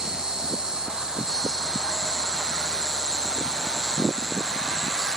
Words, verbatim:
(no speech)